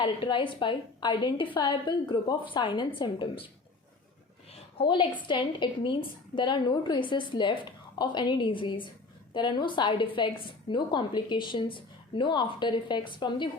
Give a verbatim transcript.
characterized by identifiable group of signs and symptoms. Whole extent, it means there are no traces left of any disease. There are no side effects, no complications, no after effects from the